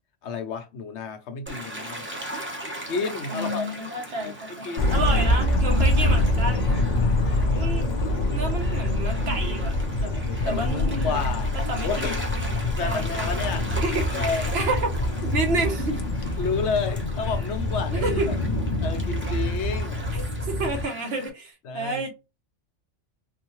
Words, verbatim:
อะไรวะ หนูนาเขาไม่กิน กิน อร่อย ไม่แน่ใจ ไม่กิน อร่อยนะ หนูเคยกินเหมือนกัน มัน เนื้อมันเหมือนเนื้อไก่อะ แต่มันนุ่มกว่า ก็จะไม่กิน แต่มันแพ้เนี่ย นิดนึง รู้เลยเขาบอกนุ่มกว่า เออ กินจริง เฮ้ย